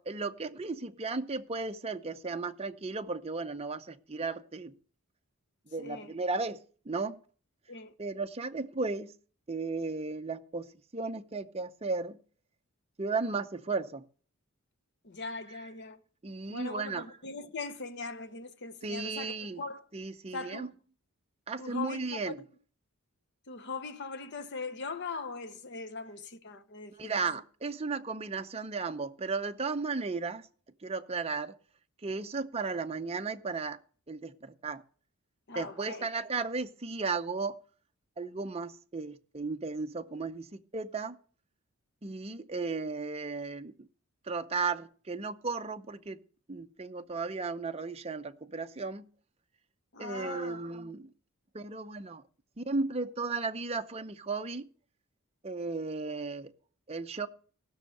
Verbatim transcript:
Lo que es principiante puede ser que sea más tranquilo porque, bueno, no vas a estirarte de la Sí, primera vez, ¿no? sí. Pero ya después, eh, las posiciones que hay que hacer llevan más esfuerzo. Ya, ya, ya. Y Bueno, bueno, bueno, me tienes que enseñar, me tienes que enseñar. O sea, que tu, sí, hobby- sí, o sí, sea, tu, bien. tu Hace muy hobby bien. favorito, tu hobby favorito es el yoga o es, es la música, me decías. Mira, es una combinación de ambos, pero de todas maneras, quiero aclarar que eso es para la mañana y para el despertar. Ah, ok. Después a la tarde sí hago algo más este, intenso, como es bicicleta y eh, trotar, que no corro porque tengo todavía una rodilla en recuperación. Ah, Em, pero bueno, siempre toda la vida fue mi hobby, eh, el yoga.